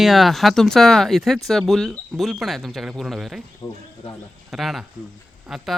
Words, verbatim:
हा तुमचा इथेच बुल बुल पण आहे तुमच्याकडे पूर्ण वेळ राईट? हो, राणा राणा आता